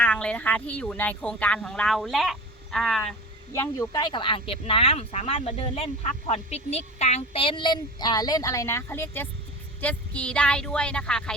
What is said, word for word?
อ่างเลยนะคะที่อยู่ในโครงการของเราและอ่ายังอยู่ใกล้กับอ่างเก็บน้ำสามารถมาเดินเล่นพักผ่อนปิกนิกกางเต็นท์เล่นอ่าเล่นอะไรนะเขาเรียกเจ็ตเจ็ตสกีได้ด้วยนะคะ